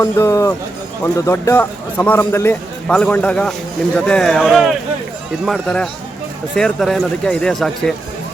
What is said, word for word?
ಒಂದು ಒಂದು ದೊಡ್ಡ ಸಮಾರಂಭದಲ್ಲಿ ಪಾಲ್ಗೊಂಡಾಗ ನಿಮ್ಮ ಜೊತೆ ಅವರು ಇದು ಮಾಡ್ತಾರೆ, ಸೇರ್ತಾರೆ ಅನ್ನೋದಕ್ಕೆ ಇದೇ ಸಾಕ್ಷಿ.